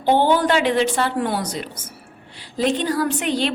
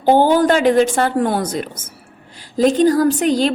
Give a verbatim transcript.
all the digits are non zeros. लेकिन हमसे ये